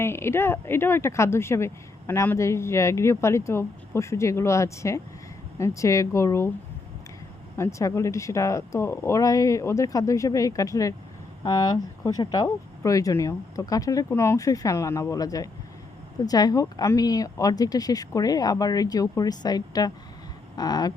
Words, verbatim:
এটা এটাও একটা খাদ্য হিসেবে মানে আমাদের গৃহপালিত পশু যেগুলো আছে হচ্ছে গরু ছাগল, এটা সেটা তো ওরা ওদের খাদ্য হিসেবে এই কাঁঠালের খোসাটাও প্রয়োজনীয়। তো কাঁঠালের কোনো অংশই ফেলনা না বলা যায়। তো যাই হোক, আমি অর্ধেকটা শেষ করে আবার ওই যে উপরের সাইডটা